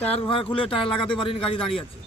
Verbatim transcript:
Tyre fire খুলে tyre লাগাতে পারিনি, গাড়ি দাঁড়িয়ে আছে।